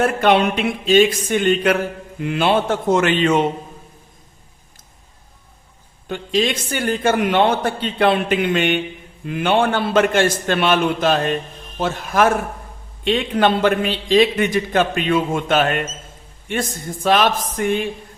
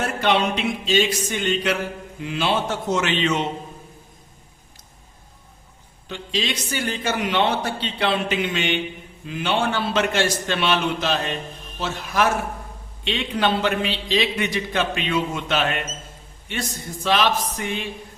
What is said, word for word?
अगर काउंटिंग एक से लेकर नौ तक हो रही हो तो एक से लेकर नौ तक की काउंटिंग में नौ नंबर का इस्तेमाल होता है और हर एक नंबर में एक डिजिट का प्रयोग होता है। इस हिसाब से